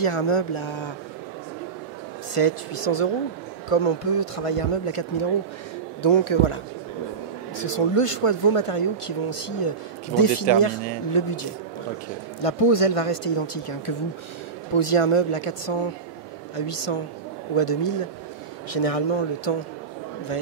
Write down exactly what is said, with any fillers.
Un meuble à sept cents à huit cents euros, comme on peut travailler un meuble à quatre mille euros. Donc euh, voilà, ce sont le choix de vos matériaux qui vont aussi euh, qui vont définir déterminer le budget. Okay. La pose, elle, va rester identique. Hein. Que vous posiez un meuble à quatre cents, à huit cents ou à deux mille, généralement le temps